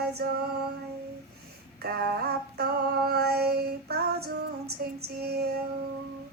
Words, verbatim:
rồi cặp tôi bao dung xanh chiều